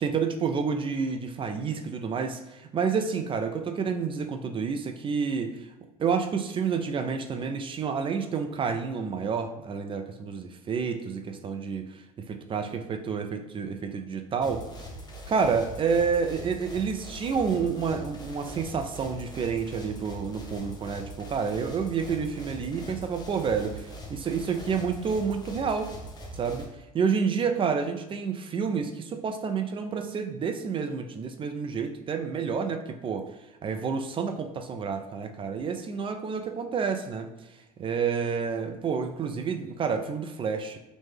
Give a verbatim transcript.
Tentando, tipo, jogo de, de faísca e tudo mais. Mas, assim, cara, o que eu tô querendo dizer com tudo isso é que eu acho que os filmes antigamente também, eles tinham, além de ter um carinho maior, além da questão dos efeitos e questão de efeito prático, efeito, efeito, efeito digital, cara, é, e- e- eles tinham uma, uma sensação diferente ali pro, no público, né? Tipo, cara, eu, eu vi aquele filme ali e pensava, pô, velho, isso, isso aqui é muito, muito real, sabe? E hoje em dia, cara, a gente tem filmes que supostamente eram pra ser desse mesmo, desse mesmo jeito, até melhor, né? Porque, pô, a evolução da computação gráfica, né, cara? E assim não é como é o que acontece, né? É, pô, inclusive, cara, o filme do Flash.